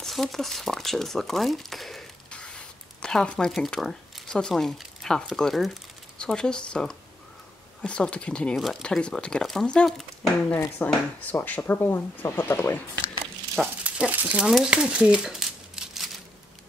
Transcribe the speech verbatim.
That's what the swatches look like. Half my pink drawer, so it's only half the glitter swatches, so I still have to continue, but Teddy's about to get up from his nap. And I accidentally swatched a purple one, so I'll put that away. But yeah, so I'm just gonna keep